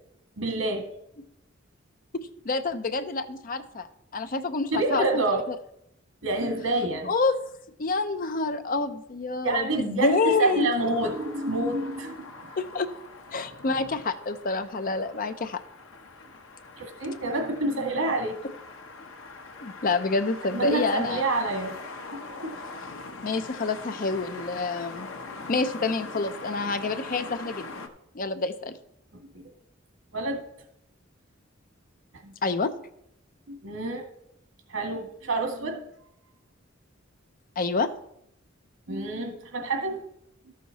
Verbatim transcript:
بالله. لا طب بجد لا مش عارفه، انا خايفه اكون مش شريط عارفاها اصلا بيضاء. بجد. يعني ازاي يعني؟ اوف يا نهار يعني ابيض بجد ازاي؟ سهلة موت موت. معاكي حق بصراحه، لا لا معاكي حق. شفتي كمان كنت مسهلاها عليك. لا بجد اتمنى تصدقي تسهليها انا. عليا. ماشي خلاص هحاول. آم، ماشي تمام خلاص، انا هجيب حاجه سهله جدا. يلا ابدأي اسالي. ولد. ايوه. مم. حلو، شعره اسود. ايوه. مم. احمد حاتم.